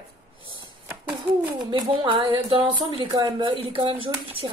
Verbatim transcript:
Ouhou, mais bon, hein, dans l'ensemble, il est quand même, il est quand même joli le tirage.